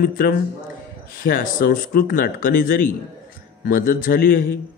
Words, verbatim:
मित्रम, ह्या संस्कृत नाटकाने जरी मदत झाली आहे